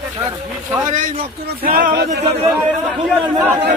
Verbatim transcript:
sir এই রক্ত